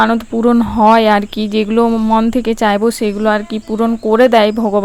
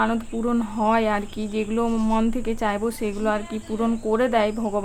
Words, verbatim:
মানত পূরণ হয় আর কি, যেগুলো মন থেকে চাইবো সেগুলো আর কি পূরণ করে দেয় ভগবান।